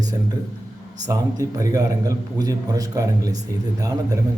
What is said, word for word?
சென்று சாந்தி பரிகாரங்கள் பூஜை புரஸ்காரங்களை செய்து தான தர்மங்கள்